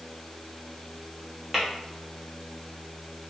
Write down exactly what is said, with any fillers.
(no speech)